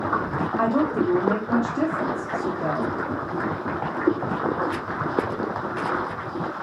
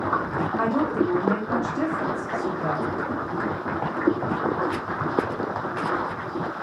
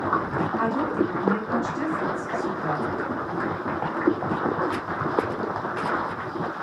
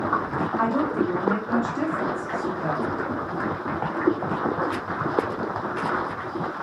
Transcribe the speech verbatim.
I don't think it will make much difference, said Belle.